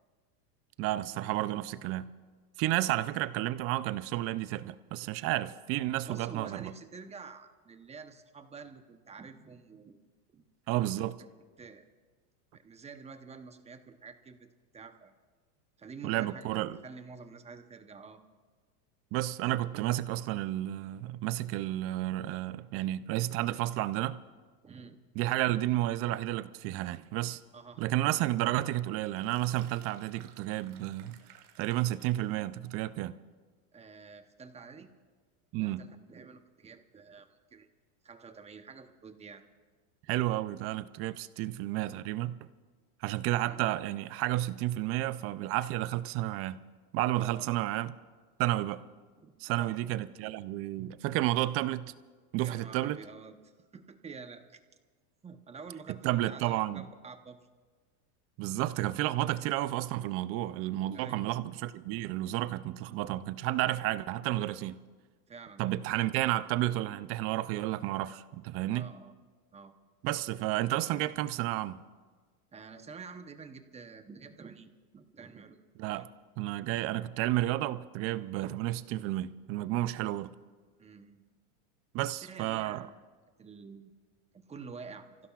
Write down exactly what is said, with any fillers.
لا انا الصراحه برضه نفس الكلام. في ناس على فكره اتكلمت معاهم كان نفسهم الايام دي ترجع، بس مش عارف، في ناس بص، وجهات هو نظر انا نفسي برضه. ترجع للي هي للصحاب بقى اللي كنت عارفهم و... اه بالظبط. وكنت مش زي دلوقتي بقى المسؤوليات والحاجات كبرت وبتاع ف... فدي من ولعب اكتر الحاجه اللي الكوره. بتخلي معظم الناس عايزه ترجع. اه. بس انا كنت ماسك اصلا ال ماسك ال يعني رئيس اتحاد الفصل عندنا. امم. دي حاجه، دي المميزه الوحيده اللي كنت فيها يعني. بس اها. لكن مثلا درجاتي كانت قليله يعني. انا مثلا في ثالثه اعدادي كنت جايب آه، تقريبا ستين في المية. انت كنت جايب كام؟ آه، في ثالثه اعدادي. لا، في ثالثه امم. اعدادي انا كنت جايب آه، ممكن خمسة وثمانين حاجه في الحدود دي يعني. حلو قوي ده. انا كنت جايب ستين في المية تقريبا. عشان كده حتى يعني حاجه و60%، فبالعافيه دخلت ثانوي عام. بعد ما دخلت ثانوي عام، ثانوي بقى، ثانوي دي اه. كانت يا لهوي. فاكر موضوع التابلت؟ يا دفعه نهار التابلت. ابيض. يا لا. انا اول ما خدت تابلت التابلت قعدت طبعا. قعدت ابسط. بالظبط. كان في لخبطه كتير قوي في اصلا في الموضوع. الموضوع كان ايوه. ملخبط بشكل كبير. الوزاره كانت متلخبطه، ما كانش حد عارف حاجه حتى المدرسين. فعلا طب اه. هنمتحن على التابلت ولا هنمتحن ورقي؟ يقول لك ما اعرفش. انت اه. فاهمني؟ اه. اه. بس فانت اصلا جايب كام في ثانويه عامه؟ انا ثانويه عامه تقريبا جبت كنت جايب ثمانين. كنت علمي علوم. لا انا جاي، انا كنت علمي رياضه وكنت جايب ثمانية وستين في المية. المجموع مش حلو برضه. امم. بس ف الدنيا كانت واقعه. كانت ال... كان كله واقع.